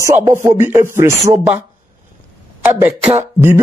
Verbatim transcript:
so abofo bi efre sroba ebeka bibi